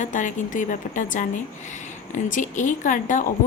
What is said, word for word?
তারা কিন্তু এই ব্যাপারটা জানে যে এই কার্ডটা